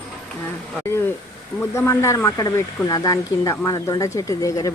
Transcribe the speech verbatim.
ముద్ద మందారం అక్కడ పెట్టుకున్నా, దాని కింద మన దొండ చెట్టు దగ్గర